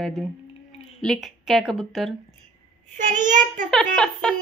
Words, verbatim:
लिख क्या कबूतर।